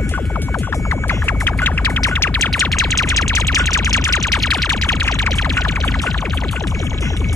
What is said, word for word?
(no speech)